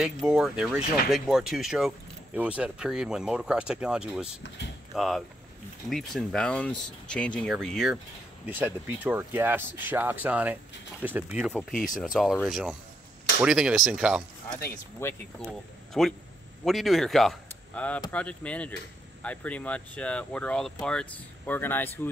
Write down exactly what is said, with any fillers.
Big bore, the original big bore two-stroke, it was at a period when motocross technology was uh, leaps and bounds, changing every year. This had the B-Torque gas shocks on it. Just a beautiful piece, and it's all original. What do you think of this thing, Kyle? I think it's wicked cool. So what, what do you do here, Kyle? Uh, project manager. I pretty much uh, order all the parts, organize who's